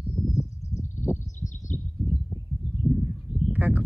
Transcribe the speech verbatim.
как